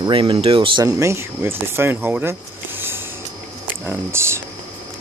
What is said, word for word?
Raymond Doyle sent me with the phone holder, and